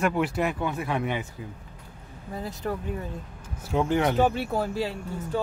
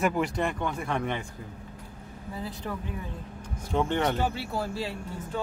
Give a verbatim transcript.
से पूछते हैं कौन सी खानी है आइसक्रीम। मैंने स्ट्रॉबेरी वाली स्ट्रॉबेरी वाली स्ट्रॉबेरी कौन भी